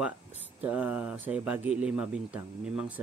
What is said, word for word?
uh, saya bagi lima bintang. Memang